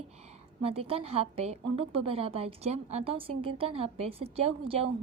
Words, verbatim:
matikan H P untuk beberapa jam atau singkirkan H P sejauh-jauh